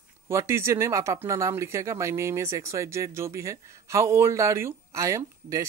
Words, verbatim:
What is your name, आप अपना नाम लिखिएगा, my name is x Y Z जो भी है। How old are you, I am dash